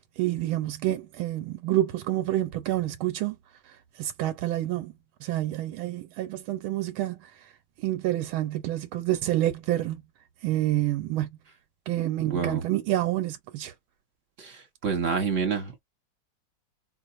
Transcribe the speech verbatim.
Y digamos que eh, grupos como por ejemplo que aún escucho, Scatalight, no. O sea, hay, hay, hay, hay bastante música interesante, clásicos de Selecter, eh, bueno, que me Wow. encantan y, y aún escucho. Pues nada, Jimena,